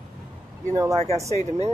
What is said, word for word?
You know, like I say, the minute